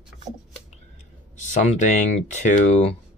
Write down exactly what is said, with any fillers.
something to